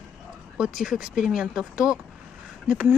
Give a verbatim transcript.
от цих експериментів, то не пам'ятаю,